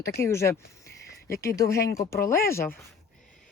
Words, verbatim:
Такий уже, який довгенько пролежав.